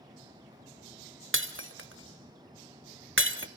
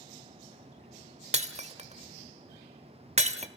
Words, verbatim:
(no speech)